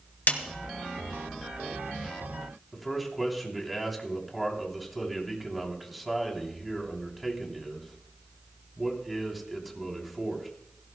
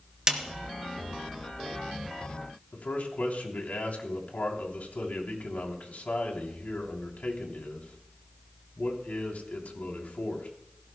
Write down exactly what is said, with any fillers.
The first question to be asked in the part of the study of economic society here undertaken is, what is its motive force?